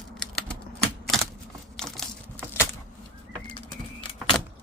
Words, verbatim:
(no speech)